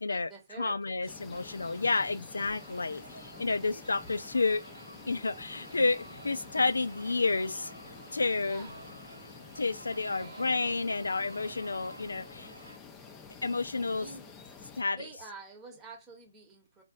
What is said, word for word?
you know, like traumas, emotional. Yeah, exactly. You know, those doctors who, you know, who who studied years to yeah. to study our brain and our emotional, you know, emotional status. A I was actually being